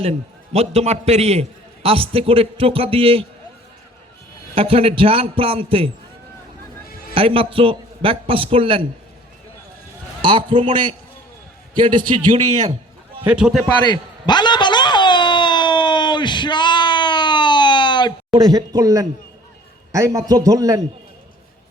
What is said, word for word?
মধ্যমাঠ পেরিয়ে আস্তে করে টোকা দিয়ে এখানে ডান প্রান্তে এইমাত্র ব্যাক পাস করলেন। আক্রমণে কেডিসি জুনিয়র হেড হতে পারে, ভালো ভালো শট করে হেড করলেন, এইমাত্র ধরলেন